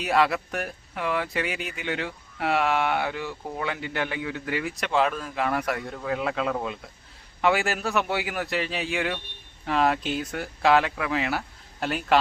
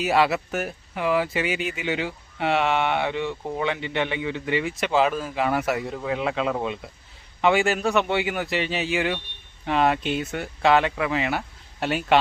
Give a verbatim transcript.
ഈ അകത്ത് ചെറിയ രീതിയിലൊരു ഒരു കൂളൻറ്റിൻ്റെ അല്ലെങ്കിൽ ഒരു ദ്രവിച്ച പാട് നിങ്ങൾക്ക് കാണാൻ സാധിക്കും, ഒരു വെള്ള കളർ പോലത്തെ. അപ്പോൾ ഇതെന്ത് സംഭവിക്കുന്നു വെച്ച് കഴിഞ്ഞാൽ ഈ ഒരു കേസ് കാലക്രമേണ അല്ലെങ്കിൽ